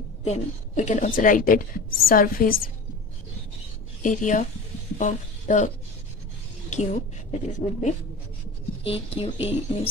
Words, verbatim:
then we can also write that surface area of the cube, that is would be A Q A means